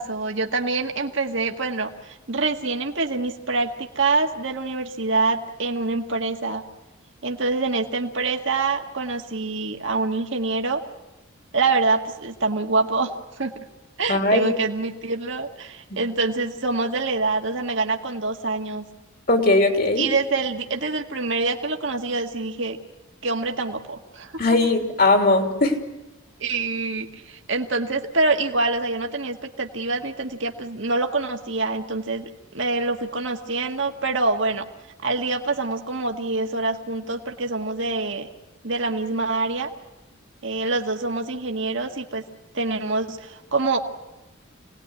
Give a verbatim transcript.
So, yo también empecé, bueno, recién empecé mis prácticas de la universidad en una empresa. Entonces en esta empresa conocí a un ingeniero. La verdad, pues está muy guapo, tengo que admitirlo. Entonces somos de la edad, o sea, me gana con dos años. Ok, ok. Y desde el, desde el primer día que lo conocí, yo sí dije, qué hombre tan guapo. Ay, amo. Y entonces, pero igual, o sea, yo no tenía expectativas ni tan siquiera, pues no lo conocía, entonces eh, lo fui conociendo, pero bueno, al día pasamos como diez horas juntos porque somos de, de la misma área, eh, los dos somos ingenieros y pues tenemos como